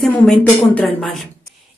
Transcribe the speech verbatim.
ese momento contra el mal.